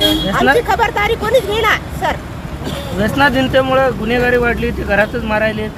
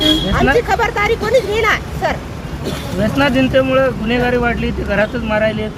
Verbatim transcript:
आमची खबरदारी कोणीच घेणार सर. व्यसना जनतेमुळे गुन्हेगारी वाढली, ते घरातच मारायले.